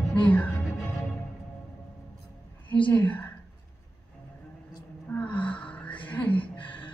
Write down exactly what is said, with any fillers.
New. You do. Oh, okay.